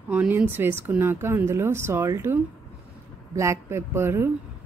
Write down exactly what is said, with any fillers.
onions వేసుకున్నాక అందులో salt, black pepper,